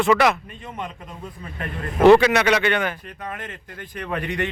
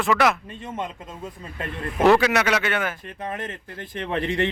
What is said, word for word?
ਤੁਹਾਡਾ ਨਹੀਂ ਜੋ ਮਾਲਕ ਦਊਗਾ ਸਿਮੈਂਟਾ ਜੋ ਰੇਤਾ ਉਹ ਕਿੰਨਾ ਕੁ ਲੱਗ ਜਾਂਦਾ ਛੇ ਤਾਂ ਵਾਲੇ ਰੇਤੇ ਦੇ ਛੇ ਬਜਰੀ ਦੇ